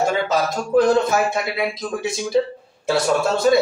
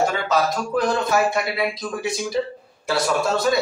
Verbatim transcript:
পার্থক্য হলো five thirty nine cubic decimetre. তাহলে শর্তানুসারে